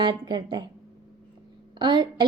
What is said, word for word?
याद करता है। और